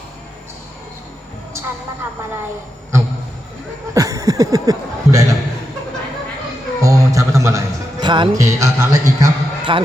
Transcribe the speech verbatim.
ฉันมาทำอะไรเอ้าผู้ใดล่ะอ๋อฉันมาทำอะไรฐานโอเคอาฐานอะไรอีกครับฐาน